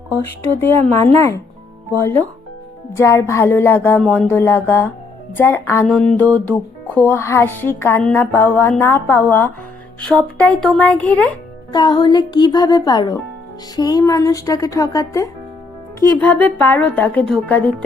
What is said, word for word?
কষ্ট দেয়া মানায় বলো? যার ভালো লাগা মন্দ লাগা, যার আনন্দ দুঃখ হাসি কান্না পাওয়া না পাওয়া সবটাই তোমায় ঘিরে, তাহলে কিভাবে পারো সেই মানুষটাকে ঠকাতে? কিভাবে পারো তাকে ধোঁকা দিতে?